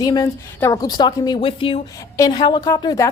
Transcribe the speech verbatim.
demons that were group stalking me with you in helicopter. That's